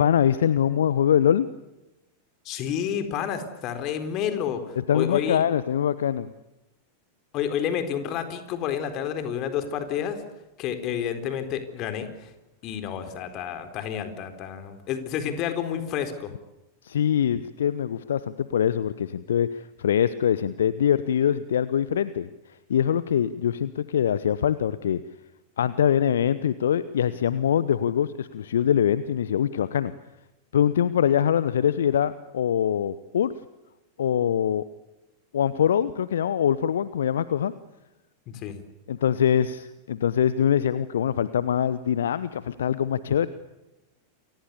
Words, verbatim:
Pana, ¿viste el nuevo modo de juego de LOL? Sí, pana, está re melo. Está muy Hoy, bacano, hoy, está muy bacano. hoy, hoy le metí un ratico por ahí en la tarde, le jugué unas dos partidas que evidentemente gané. Y no, está, está, está genial, está, está- es- se siente algo muy fresco. Sí, es que me gusta bastante por eso, porque siente fresco, se siente divertido, se siente algo diferente. Y eso es lo que yo siento que hacía falta, porque antes había eventos y todo, y hacían modos de juegos exclusivos del evento, y uno decía, uy, qué bacano. Pero un tiempo para allá dejaron de hacer eso y era o U R F o One for All, creo que llama, o All for One, como llama la cosa. Sí. Entonces, entonces yo me decía como que, bueno, falta más dinámica, falta algo más chévere.